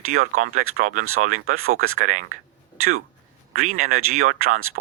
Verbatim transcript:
और complex problem solving पर focus करेंगे। टू, ग्रीन एनर्जी और ट्रांसपोर्ट।